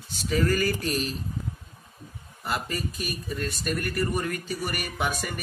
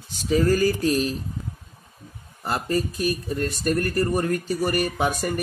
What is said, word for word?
stability আপেক্ষিক স্টেবিলিটির উপর ভিত্তি করে পার্সেন্টেজ